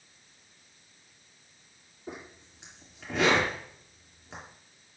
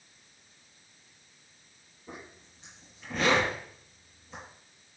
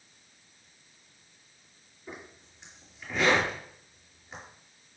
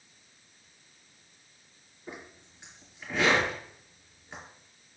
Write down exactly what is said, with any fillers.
(no speech)